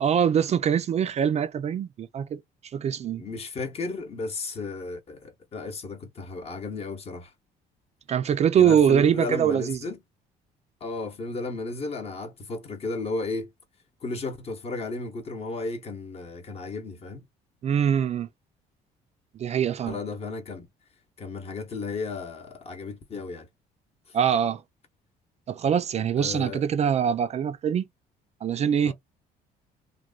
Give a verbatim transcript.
اه ده اسمه كان اسمه ايه، خيال مآتة باين ولا حاجه كده، مش فاكر اسمه ايه. مش فاكر بس آه، لا قصة ده كنت ه- عجبني قوي بصراحة. كان فكرته يعني الفيلم غريبه ده كده لما ولذيذه. نزل، اه الفيلم ده لما نزل انا قعدت فترة كده اللي هو ايه، كل شوية كنت بتفرج عليه من كتر ما هو ايه كان كان عاجبني فاهم. امم دي حقيقه فعلا. فلا ده فعلا كان كان من الحاجات اللي هي عجبتني قوي يعني. اه اه. طب خلاص يعني، بص انا كده آه كده هبقى اكلمك تاني، علشان آه، ايه